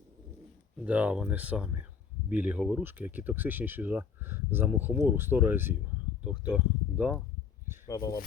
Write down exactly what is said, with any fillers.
Да, вони самі. Білі говорушки, які токсичніші за, за мухомору сто разів. Тобто, да, треба